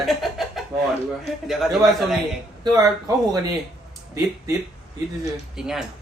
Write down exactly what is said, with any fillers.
บ่ดูว่าเดี๋ยวก็จะมาแสดงเองคือว่าเขาหูกันดีติดติดติดจริงติดงาน